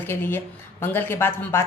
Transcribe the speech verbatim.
के लिए। मंगल के बाद हम बात